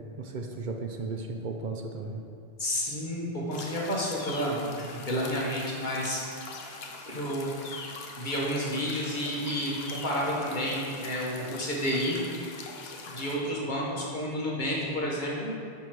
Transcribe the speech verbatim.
Não sei se tu já pensou em investir em poupança também. Sim, poupança já passou pela, pela minha mente, mas eu vi alguns vídeos e, e comparava também é, o C D I de outros bancos com o do Nubank, por exemplo.